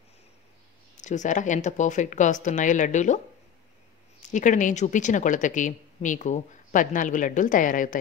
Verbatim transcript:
చూసారా ఎంత పర్ఫెక్ట్గా వస్తున్నాయో లడ్డూలు. ఇక్కడ నేను చూపించిన కొలతకి మీకు పద్నాలుగు లడ్డూలు తయారవుతాయి.